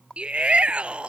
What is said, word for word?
Yeah!